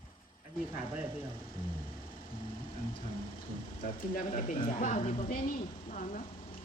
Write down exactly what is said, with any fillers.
อันนี้ขาดไปเลยพี่เราอันชันจะทิ้งได้ไม่จะเป็นยาว่าเอาดีกว่าแค่นี้ลองเนาะ